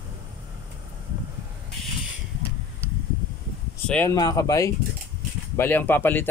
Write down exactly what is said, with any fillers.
So yan mga kabay, bali ang papalitan